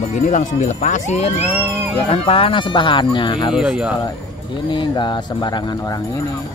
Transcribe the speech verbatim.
begini langsung dilepasin. Ah. Ya kan panas bahannya, iya, harus iya. Kalau ini nggak sembarangan orang ini.